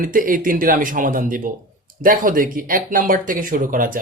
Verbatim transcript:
এই তিনটির আমি সমাধান দিব। দেখো দেখি এক নাম্বার থেকে শুরু করা যাক।